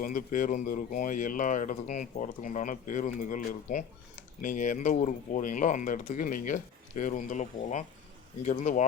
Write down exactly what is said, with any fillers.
வந்து பேருந்து இருக்கும், எல்லா இடத்துக்கும் போகிறதுக்கு உண்டான பேருந்துகள் இருக்கும். நீங்கள் எந்த ஊருக்கு போகிறீங்களோ அந்த இடத்துக்கு நீங்கள் பேருந்தில் போகலாம். இங்கேருந்து வா